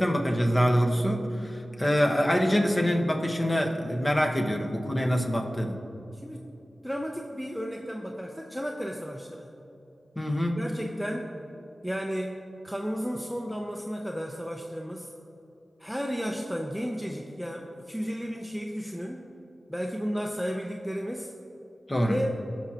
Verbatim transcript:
bakacağız daha doğrusu. Ee, ayrıca da senin bakışını merak ediyorum. Bu konuya nasıl baktın? Şimdi dramatik bir örnekten bakarsak Çanakkale Savaşları. Hı hı. Gerçekten yani kanımızın son damlasına kadar savaştığımız, her yaştan gencecik, yani iki yüz elli bin şehit düşünün. Belki bunlar sayabildiklerimiz. Doğru. Ve